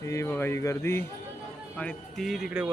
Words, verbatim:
हे बघा ही गर्दी आणि ती तिकडे